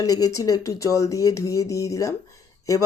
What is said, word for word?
লেগেছিল একটু জল দিয়ে ধুয়ে দিয়ে দিলাম।